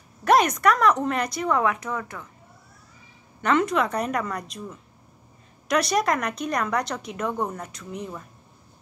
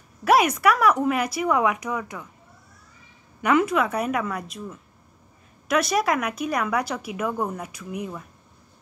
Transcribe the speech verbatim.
Guys, kama umeachiwa watoto na mtu akaenda majuu, tosheka na kile ambacho kidogo unatumiwa.